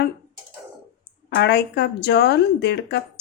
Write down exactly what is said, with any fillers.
আড়াই কাপ জল, দেড় কাপ